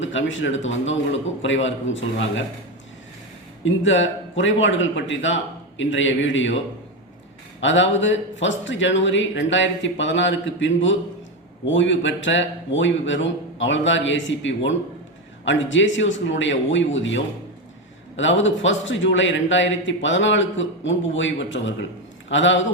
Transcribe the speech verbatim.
Commission எடுத்து வந்தவங்களுக்கும் குறைவாக இருக்குன்னு சொல்கிறாங்க. இந்த குறைபாடுகள் பற்றி தான் இன்றைய வீடியோ. அதாவது ஃபஸ்ட்டு ஜனவரி ரெண்டாயிரத்தி பதினாறுக்கு பின்பு ஓய்வு பெற்ற ஓய்வு பெறும் அவல்தார் ஏசிபி ஒன் அண்ட் ஜேசிஓஸ்களுடைய ஓய்வூதியம், அதாவது ஃபஸ்ட்டு ஜூலை ரெண்டாயிரத்தி பதினாலுக்கு முன்பு ஓய்வு பெற்றவர்கள், அதாவது